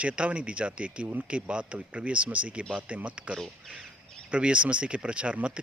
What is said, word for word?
चेतावनी दी जाती है कि उनके बात प्रभु यीशु मसीह की बातें मत करो, प्रभु यीशु मसीह के प्रचार मत